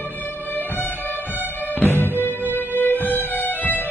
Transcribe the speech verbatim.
(no speech)